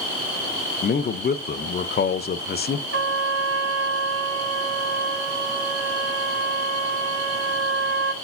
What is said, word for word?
Mingled with them were calls of Hassim.